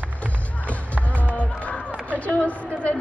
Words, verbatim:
Хочу сказать